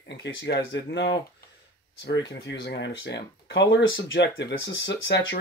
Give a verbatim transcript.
in case you guys didn't know. It's very confusing, I understand. Color is subjective. This is saturation.